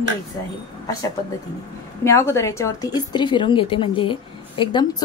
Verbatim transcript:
घ्यायचं आहे अशा पद्धतीने. मी अगोदर याच्यावरती इस्त्री फिरून घेते म्हणजे एकदम